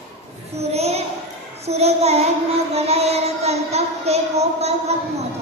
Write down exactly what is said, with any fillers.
Sure, Sure Gayak na Galayara Kaltak ke Kopal Hakmota.